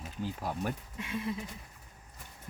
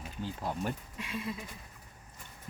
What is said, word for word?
มีผอมมึด